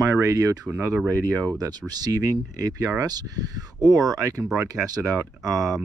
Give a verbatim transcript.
my radio to another radio that's receiving A P R S, or I can broadcast it out um,